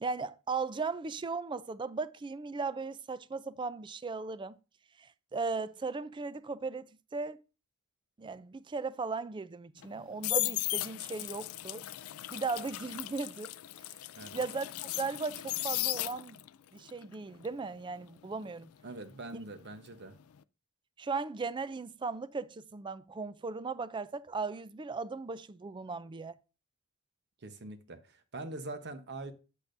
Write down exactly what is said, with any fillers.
Yani alacağım bir şey olmasa da bakayım, illa böyle saçma sapan bir şey alırım. Ee, Tarım Kredi Kooperatif'te yani bir kere falan girdim içine. Onda da istediğim şey yoktu. Bir daha da girmedim. Ya Evet. zaten galiba çok fazla olan bir şey değil, değil mi? Yani bulamıyorum. Evet ben de bence de. Şu an genel insanlık açısından konforuna bakarsak A yüz bir adım başı bulunan bir yer. Kesinlikle. Ben de zaten A